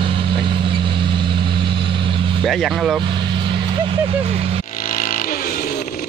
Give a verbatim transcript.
Bẻ dặn nó luôn.